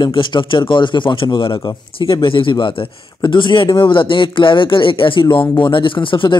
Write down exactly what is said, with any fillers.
उनके स्ट्रक्चर का और उसके फंक्शन वगैरह का। ठीक है, बेसिक सी बात है। फिर दूसरी हेडिंग में बताते हैं कि क्लेविकल एक ऐसी लॉन्ग बोन है जिसके अंदर सबसे ज़्यादा